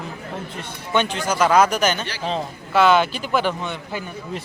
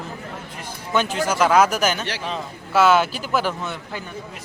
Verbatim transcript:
पंचवीस पंचवीस हजार आदत आहे ना? का किती पर्यंत होईल फायनल? वीस